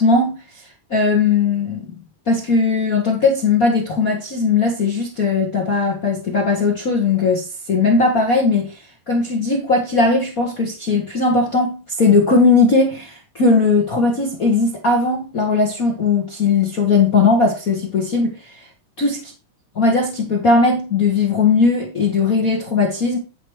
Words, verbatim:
Euh, parce que en tant que tel, c'est même pas des traumatismes. Là, c'est juste, euh, t'as pas, pas, t'es pas passé à autre chose, donc euh, c'est même pas pareil. Mais comme tu dis, quoi qu'il arrive, je pense que ce qui est le plus important, c'est de communiquer que le traumatisme existe avant la relation ou qu'il survienne pendant, parce que c'est aussi possible. Tout ce qui, on va dire, ce qui peut permettre de vivre mieux et de régler le traumatisme,